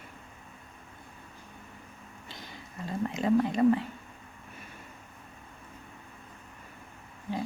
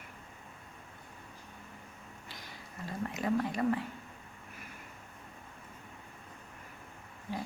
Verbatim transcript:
เริ่มใหม่เริ่มใหม่เริ่มใหม่